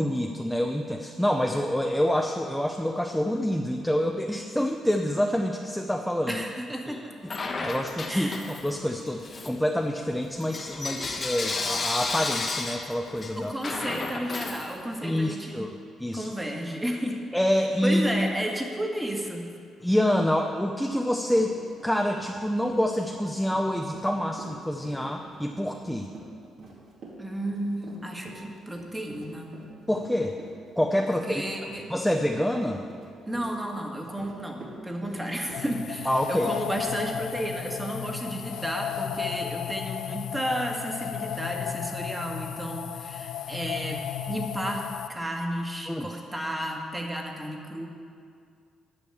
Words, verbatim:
bonito, né? Eu entendo. Não, mas eu, eu acho eu acho meu cachorro lindo, então eu, eu entendo exatamente o que você está falando. É lógico que são duas coisas completamente diferentes, mas, mas é, a, a aparência, né? Aquela coisa o da... O conceito em geral, o conceito isso, isso. converge. É, pois e... é, é tipo isso. E Ana, o que que você, cara, tipo, não gosta de cozinhar ou evitar ao máximo de cozinhar e por quê? Hum, acho que proteína. Por quê? Qualquer proteína? Porque... Você é vegana? Não, não, não. Eu como... Não, pelo contrário. Ah, okay. Eu como bastante proteína. Eu só não gosto de lidar porque eu tenho muita sensibilidade sensorial. Então, é, limpar carnes, hum. cortar, pegar na carne crua.